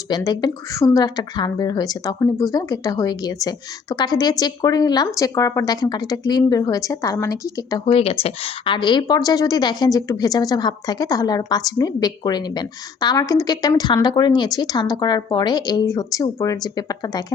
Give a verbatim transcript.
বুঝবেন, দেখবেন খুব সুন্দর একটা ঘ্রাণ বের হয়েছে, তখনই বুঝবেন কেকটা হয়ে গিয়েছে। তো কাঠি দিয়ে চেক করে নিলাম, চেক করার পর দেখেন কাঠিটা ক্লিন বের হয়েছে, তার মানে কি কেকটা হয়ে গেছে। আর এই পর্যায়ে যদি দেখেন যে একটু ভেজা ভেজা ভাব থাকে তাহলে আরও পাঁচ মিনিট বেক করে নেবেন। তা আমার কিন্তু কেকটা আমি ঠান্ডা করে নিয়েছি, ঠান্ডা করার পরে এই হচ্ছে উপরের যে পেপারটা দেখেন